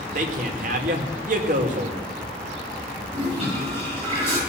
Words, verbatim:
They can't have you. You go home.